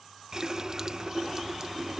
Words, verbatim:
(no speech)